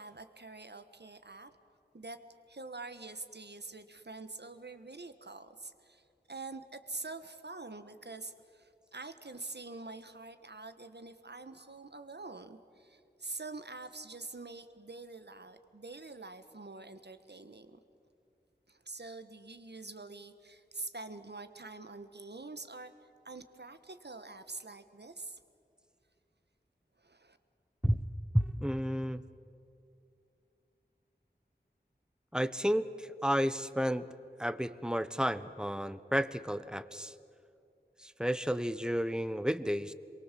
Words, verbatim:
have a karaoke app that's hilarious to use with friends over video calls. And it's so fun because I can sing my heart out even if I'm home alone. Some apps just make daily life, daily life more entertaining. So, do you usually spend more time on games or on practical apps like this? Mm, I think I spend a bit more time on practical apps, especially during weekdays.